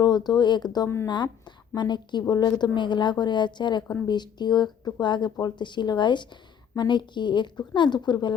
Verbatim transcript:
রোদও একদম না, মানে কি বলবো একদম মেঘলা করে আছে। আর এখন বৃষ্টিও একটু আগে পড়তেছিল গাইস, মানে কি একটু না দুপুরবেলা